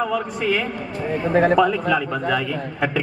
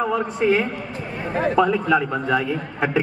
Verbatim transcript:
वर्ग से पहले खिलाड़ी बन जाएगी।